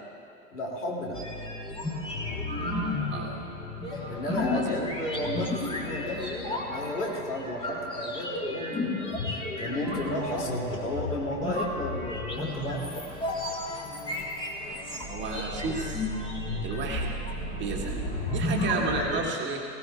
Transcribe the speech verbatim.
لا حب لا. انما عشان والله انا وقفت عند مرحله كان ممكن لو حصل هو الموضوع يكبر وانت بقى. هو شوف الواحد بيزهق دي حاجه ما نقدرش ايه